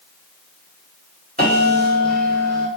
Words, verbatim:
(no speech)